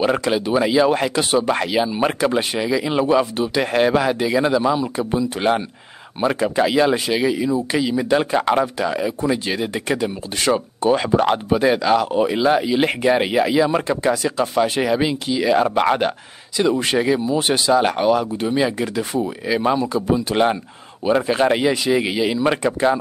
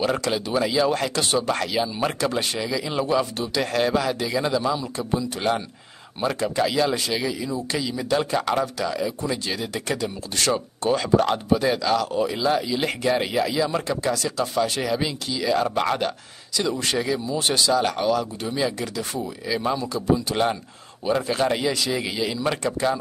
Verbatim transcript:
warar kala duwan ayaa waxay ka soo baxayaan markab la sheegay in lagu afduubtay xeebaha deegaanada maamulka Puntland. markabka ayaa la sheegay inuu ka yimid dalka Carabta ee kuna jeeday dekedda Muqdisho. koox burcad badeed ah oo ilaa iyo lix gaaraya ayaa markabkaasi qafaashay habeenkii ee Arbacada, sida uu sheegay Muuse Saalax oo ah gudoomiyaha Gardafu ee maamulka Puntland. wararka qaar ayaa sheegaya in markabkan